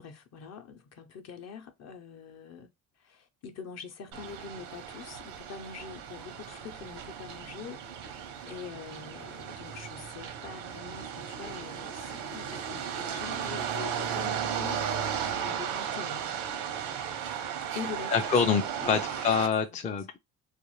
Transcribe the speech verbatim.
Bref, voilà, donc un peu galère. Heu, il peut manger certains légumes, mais pas tous. Il peut pas manger il y a beaucoup de fruits qu'il ne peut pas manger et heu, donc je sais pas vraiment franchement, heu, c'est hyper compliqué. Un département et le lait. D'accord, donc pas de pâtes, heu